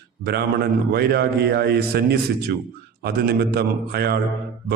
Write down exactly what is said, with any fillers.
ബ്രാഹ്മണൻ വൈരാഗിയായി സന്യസിച്ചു. അത് നിമിത്തം അയാൾ